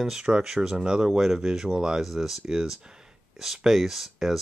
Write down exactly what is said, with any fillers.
structures, another way to visualize this is space as